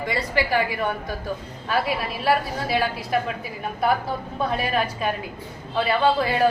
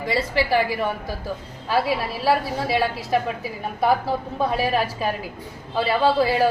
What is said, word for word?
ಬೆಳೆಸಬೇಕಾಗಿರೋ ಅಂಥದ್ದು. ಹಾಗೆ ನಾನು ಎಲ್ಲರಿಗೂ ಇನ್ನೊಂದು ಹೇಳೋಕ್ಕೆ ಇಷ್ಟಪಡ್ತೀನಿ, ನಮ್ಮ ತಾತನವ್ರು ತುಂಬ ಹಳೆಯ ರಾಜಕಾರಣಿ. ಅವ್ರು ಯಾವಾಗೂ ಹೇಳೋ